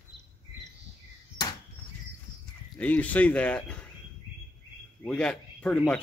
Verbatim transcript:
Now you can see that we got pretty much